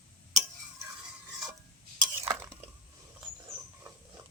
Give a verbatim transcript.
(no speech)